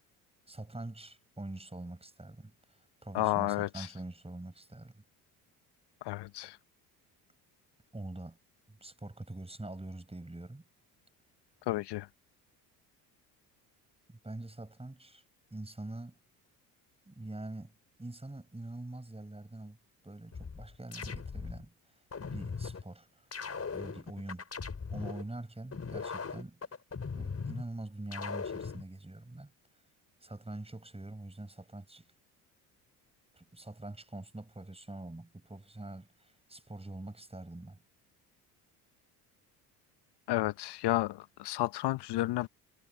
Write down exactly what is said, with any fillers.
Satranç oyuncusu olmak isterdim. Profesyonel Aa, satranç evet. oyuncusu olmak isterdim. Evet. Onu da spor kategorisine alıyoruz diye biliyorum. Tabii ki. Bence satranç insanı yani insanı inanılmaz yerlerden alıp böyle çok başka yerlere getirebilen bir spor, bir oyun. Onu oynarken gerçekten inanılmaz dünyaların içerisinde geziyorum ben. Satrancı çok seviyorum. O yüzden satranç satranç konusunda profesyonel olmak, bir profesyonel sporcu olmak isterdim ben. Evet. Ya satranç üzerine